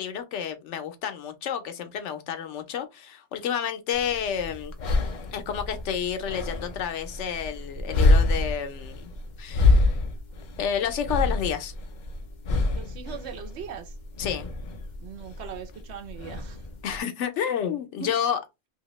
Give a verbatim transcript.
libros que me gustan mucho, que siempre me gustaron mucho. Últimamente mm, es como que estoy releyendo otra vez el, el libro de mm, eh, Los hijos de los días. ¿Los hijos de los días? Sí. Nunca lo había escuchado en mi vida. Yo